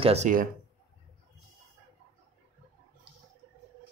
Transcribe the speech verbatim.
कैसी है।